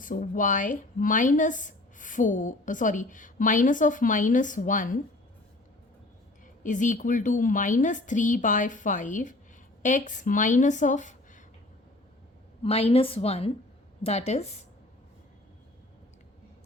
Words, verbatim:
So y minus four, uh, sorry, minus of minus one is equal to minus three by five, x minus of minus one, that is